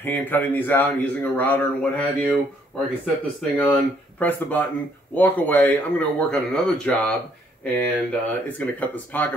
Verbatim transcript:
hand cutting these out using a router and what have you, or I can set this thing on, press the button, walk away. I'm going to work on another job, and uh, it's going to cut this pocket